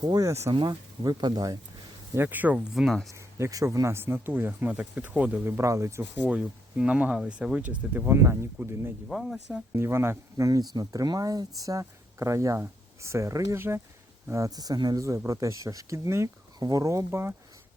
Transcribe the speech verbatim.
Туя сама випадає. Якщо в нас, якщо в нас на туях ми так підходили, брали цю хвою, намагалися вичистити, вона нікуди не дівалася, і вона міцно тримається, края все риже, це сигналізує про те, що шкідник, хвороба